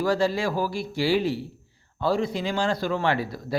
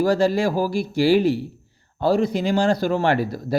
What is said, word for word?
ದೈವದಲ್ಲೇ ಹೋಗಿ ಕೇಳಿ ಅವರು ಸಿನಿಮಾನ ಶುರು ಮಾಡಿದ್ದು.